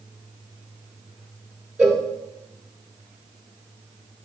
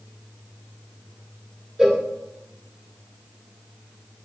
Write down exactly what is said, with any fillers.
(no speech)